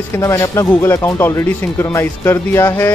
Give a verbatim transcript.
इसके अंदर मैंने अपना गूगल अकाउंट ऑलरेडी सिंक्रोनाइज कर दिया है।